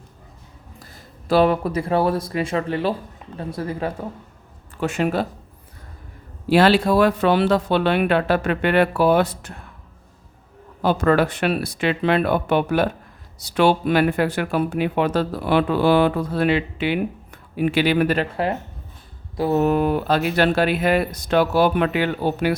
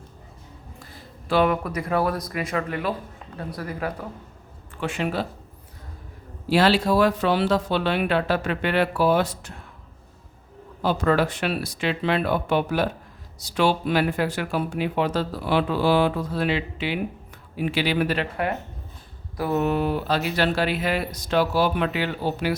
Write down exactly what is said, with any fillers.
तो अब आपको दिख रहा होगा तो स्क्रीनशॉट ले लो, ढंग से दिख रहा तो क्वेश्चन का। यहाँ लिखा हुआ है from the following data prepare a cost of production statement of popular stove manufacture company for the two thousand eighteen, इनके लिए मैं दे रखा है। तो आगे जानकारी है स्टॉक ऑफ मटेरियल ओपनिंग